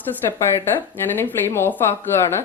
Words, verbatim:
Last സ്റ്റെപ്പായിട്ട് ഞാനിനി flame off ആക്കുകയാണ്.